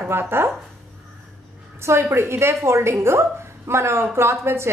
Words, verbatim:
తర్వాత సో ఇప్పుడు ఇదే ఫోల్డింగ్ మనం క్లాత్ మీద